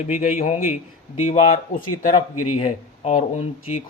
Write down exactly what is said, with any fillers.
भी गई होंगी, दीवार उसी तरफ गिरी है और उन चीखों